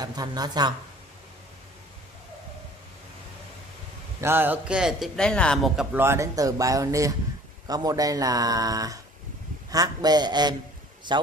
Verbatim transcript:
âm thanh nó xong. Rồi ok, tiếp đến là một cặp loa đến từ Pioneer, có model là H B M